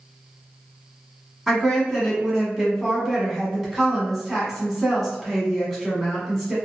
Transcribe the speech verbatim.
I grant that it would have been far better had the colonists taxed themselves to pay the extra amount instead